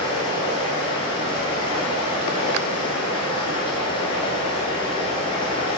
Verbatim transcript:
(no speech)